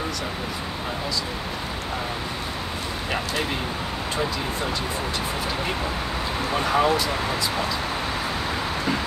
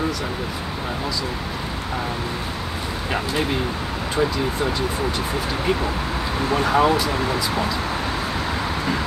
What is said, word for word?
I would uh, also, um, yeah, maybe twenty, thirty, forty, fifty people in one house or in one spot.